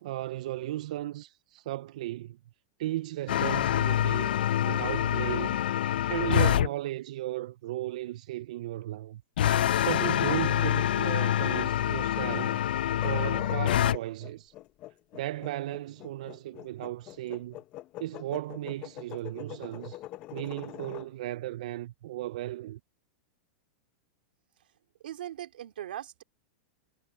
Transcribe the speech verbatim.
uh, resolutions subtly, teach responsibility without blame, and you acknowledge your role in shaping your life. But you don't uh, punish yourself for past choices. That balance, ownership without shame, is what makes resolutions meaningful rather than overwhelming. Isn't it interesting